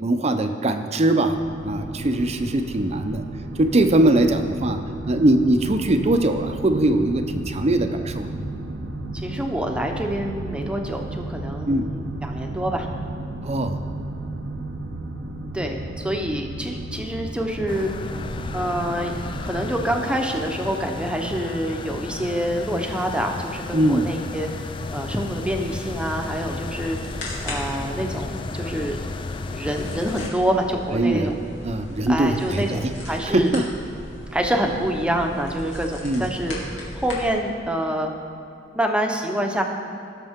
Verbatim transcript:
文化的感知吧，啊，确实实是挺难的。就这方面来讲的话，呃，你你出去多久了？会不会有一个挺强烈的感受？其实我来这边没多久，就可能嗯。两年多吧。哦。对，所以其其实就是，呃，可能就刚开始的时候感觉还是有一些落差的啊，就是跟国内一嗯。些，呃，生活的便利性啊，还有就是，呃，那种就是人人很多嘛，就国人员，内那种，嗯，人多，哎，就那种还是还是很不一样的，就是各种，但嗯。是后面，呃，慢慢习惯下